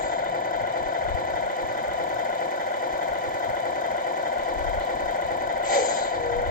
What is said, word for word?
(no speech)